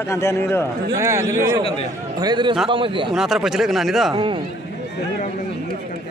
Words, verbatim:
Kanti anu itu. Eh, jadi kanti. Hari itu sudah pamus dia. Unatar pecilek kena ni dah.